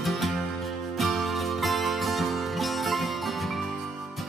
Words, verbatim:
(no speech)